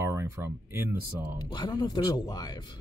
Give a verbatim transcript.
borrowing from in the song. Well, I don't know if they're alive.